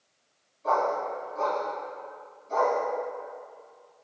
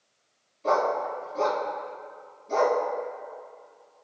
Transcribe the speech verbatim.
(no speech)